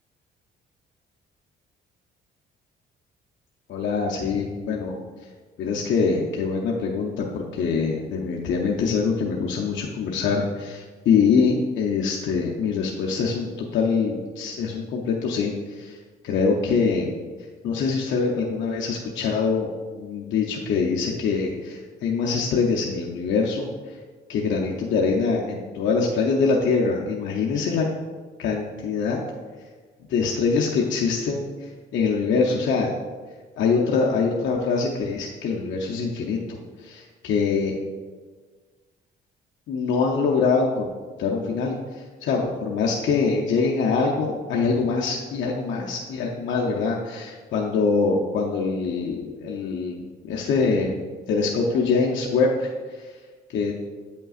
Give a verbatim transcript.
Hola, sí, bueno, miras que qué buena pregunta porque definitivamente es algo que me gusta mucho conversar y este, mi respuesta es un total, es un completo sí. Creo que, no sé si usted alguna vez ha escuchado un dicho que dice que hay más estrellas en el universo que granitos de arena en todas las playas de la Tierra. Imagínese la cantidad de estrellas que existen en el universo. O sea, hay otra, hay otra frase que dice que el universo es infinito, que no han logrado encontrar un final. O sea, por más que lleguen a algo, hay algo más y algo más y algo más, ¿verdad? Cuando, cuando el, el- este telescopio James Webb, que